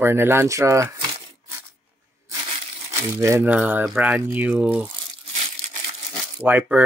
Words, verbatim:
for an Elantra. Even a brand new wiper